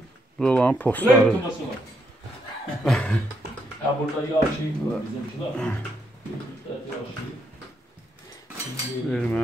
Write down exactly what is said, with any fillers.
Bu olan postları. Ha, burada yağ şey var bizimkiler. Vermə.